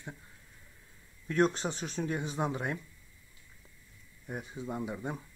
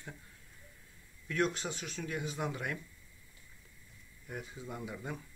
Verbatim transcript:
Video kısa sürsün diye hızlandırayım. Evet, hızlandırdım.